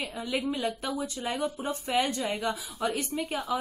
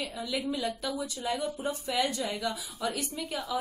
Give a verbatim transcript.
Leg में लगता हुआ चलाएगा और पूरा फैल जाएगा। और इसमें क्या